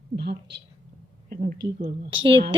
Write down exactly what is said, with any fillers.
ভাবছি এখন কি করবো খেতে